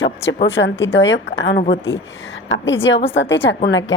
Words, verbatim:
সবচেয়ে প্রশান্তিদায়ক অনুভূতি। আপনি যে অবস্থাতেই থাকুন না কেন